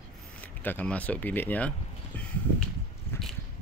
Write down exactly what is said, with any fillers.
Kita akan masuk biliknya.